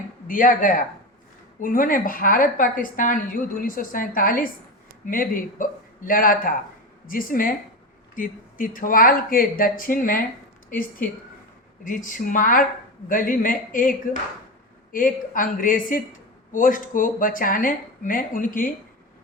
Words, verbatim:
दिया गया। उन्होंने भारत पाकिस्तान युद्ध उन्नीस सौ सैंतालीस में भी लड़ा था, जिसमें तिथवाल के दक्षिण में स्थित रिचमार्ड गली में एक एक अंग्रेजी पोस्ट को बचाने में उनकी